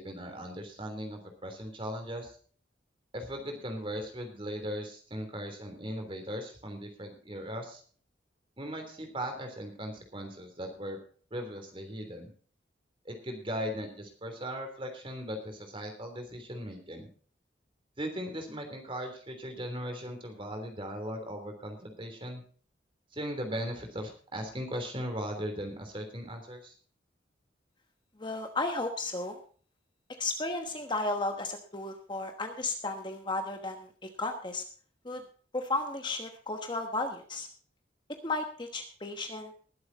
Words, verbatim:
even our understanding of the present challenges. If we could converse with leaders, thinkers, and innovators from different eras, we might see patterns and consequences that were previously hidden. It could guide not just personal reflection but the societal decision making. Do you think this might encourage future generations to value dialogue over confrontation, seeing the benefits of asking questions rather than asserting answers? Well, I hope so. Experiencing dialogue as a tool for understanding rather than a contest could profoundly shift cultural values. It might teach patience,